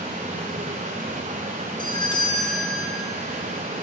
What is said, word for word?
(no speech)